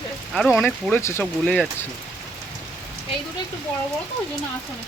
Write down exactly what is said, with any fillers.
আরো অনেক পড়েছে, সব গলে যাচ্ছে। এই দুটো একটু বড় বড় তো ওই জন্য আছে অনেক।